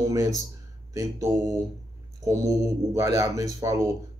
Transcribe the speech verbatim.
momentos tentou, como o Galhardo mesmo falou,